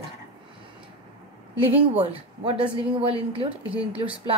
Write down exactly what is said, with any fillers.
Living world. What does living world include? It includes plants.